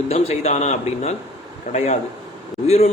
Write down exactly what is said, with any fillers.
யுத்தம் செய்தானா அப்படின்னா கிடையாது. உயிர்